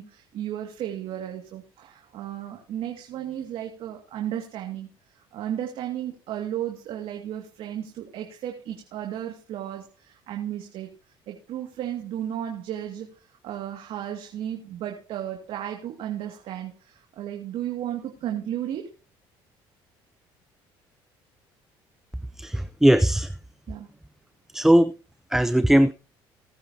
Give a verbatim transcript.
your failure also. Uh, next one is like uh, understanding. Understanding allows uh, like your friends to accept each other flaws and mistake. Like true friends do not judge uh, harshly but uh, try to understand. Uh, like, do you want to conclude it? Yes. Yeah. So, as we came